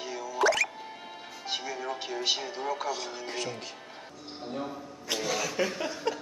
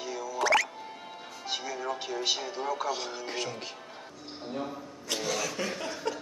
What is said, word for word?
영화 지금 이렇게 열심히 노력하고 있는데. 안녕.